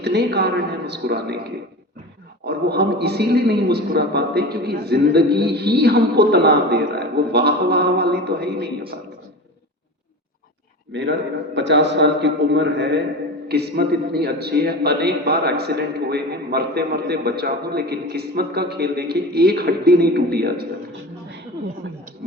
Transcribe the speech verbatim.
इतने कारण है मुस्कुराने के, और वो हम इसीलिए नहीं मुस्कुरा पाते क्योंकि जिंदगी ही हमको तनाव दे रहा है। वो वाह वाह वाली तो है ही नहीं है बात। मेरा पचास साल की उम्र है, किस्मत इतनी अच्छी है, अनेक बार एक्सीडेंट हुए हैं, मरते मरते बचा हूं, लेकिन किस्मत का खेल देखिए, एक हड्डी नहीं टूटी आज तक।